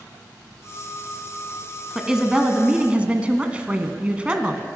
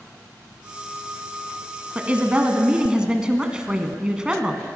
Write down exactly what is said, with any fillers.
But Isabella, the meeting has been too much for you. You tremble.